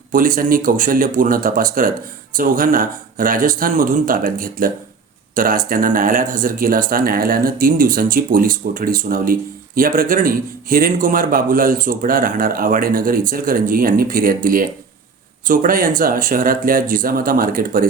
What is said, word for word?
पोलिसांनी कौशल्यपूर्ण तपास करत चौघांना राजस्थानमधून ताब्यात घेतलं, तर आज त्यांना न्यायालयात हजर केलं असता न्यायालयानं तीन दिवसांची पोलीस कोठडी सुनावली। या प्रकरणी हिरेनकुमार बाबूलाल चोपडा राहणार आवाडेनगर इचलकरंजी यांनी फिर्याद दिली आहे। चोपडा यांचा शहरातल्या जिजामाता मार्केट परिसरात